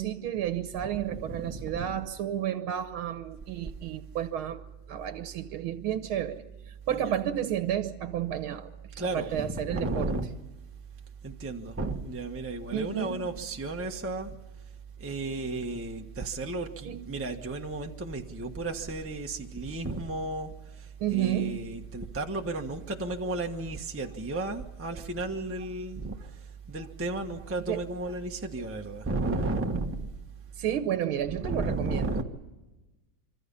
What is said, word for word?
sitio y de allí salen y recorren la ciudad, suben, bajan y, y pues van a varios sitios y es bien chévere, porque aparte te sientes acompañado, claro, aparte de hacer el deporte. Entiendo, ya mira, igual es una buena opción esa eh, de hacerlo, porque mira, yo en un momento me dio por hacer eh, ciclismo, uh-huh. eh, intentarlo, pero nunca tomé como la iniciativa al final del, del tema, nunca tomé como la iniciativa, la verdad. Sí, bueno, mira, yo te lo recomiendo.